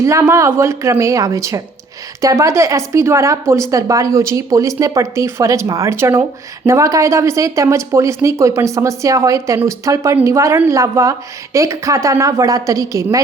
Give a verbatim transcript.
જિલ્લામાં અવ્વલ ક્રમે આવે છે। ત્યારબાદ એસપી દ્વારા પોલીસ દરબાર યોજી પોલીસને પડતી ફરજમાં અડચણો, નવા કાયદા વિશે તેમજ પોલીસની કોઈપણ સમસ્યા હોય તેનું સ્થળ પર નિવારણ લાવવા એક ખાતાના વડા તરીકે